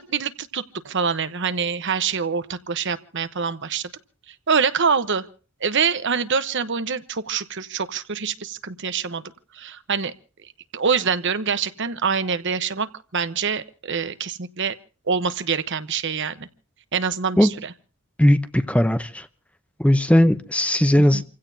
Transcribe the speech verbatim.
birlikte tuttuk falan evi. Hani her şeyi ortaklaşa yapmaya falan başladık. Öyle kaldı. E, ve hani dört sene boyunca çok şükür, çok şükür hiçbir sıkıntı yaşamadık. Hani o yüzden diyorum gerçekten aynı evde yaşamak bence e, kesinlikle olması gereken bir şey yani. En azından bir O süre. büyük bir karar. O yüzden siz en az